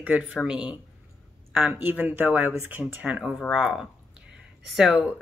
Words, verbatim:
good for me, um, even though I was content overall. So